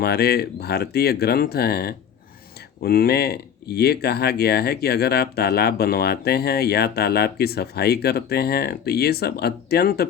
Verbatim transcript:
हमारे भारतीय ग्रंथ हैं उनमें ये कहा गया है कि अगर आप तालाब बनवाते हैं या तालाब की सफाई करते हैं तो ये सब अत्यंत